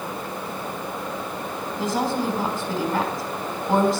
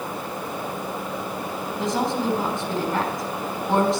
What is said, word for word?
There's also a box with a rat or